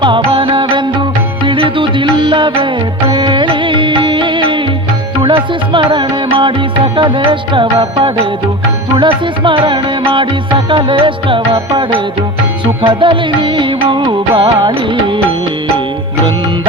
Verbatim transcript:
ಪಾವನವೆಂದು ತಿಳಿದುದಿಲ್ಲವೇ ಕೇಳಿ ತುಳಸಿ ಸ್ಮರಣೆ ಮಾಡಿ ಸಕಲೇಷ್ಟವ ಪಡೆದು ತುಳಸಿ ಸ್ಮರಣೆ ಮಾಡಿ ಸಕಲೇಷ್ಟವ ಪಡೆದು ಸುಖದಲ್ಲಿ ನೀವು ಬಾಳಿ ವೃಂದ